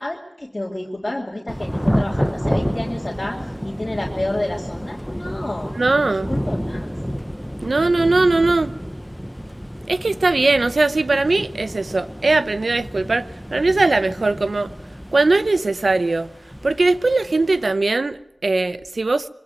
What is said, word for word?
A ver, que tengo que disculparme porque esta gente está trabajando hace veinte años acá y tiene la peor de las ondas. No, no. No, no, no, no, no. Es que está bien, o sea, sí, para mí es eso. He aprendido a disculpar. Para mí esa es la mejor, como cuando es necesario. Porque después la gente también, eh, si vos